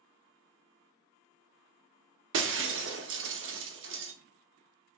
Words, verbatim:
(no speech)